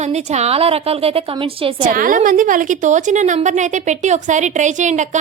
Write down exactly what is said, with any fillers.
మంది చాలా రకాలుగా అయితే కమెంట్స్ చేశారు. చాలా మంది వాళ్ళకి తోచిన నంబర్ అయితే పెట్టి ఒకసారి ట్రై చేయండి అక్క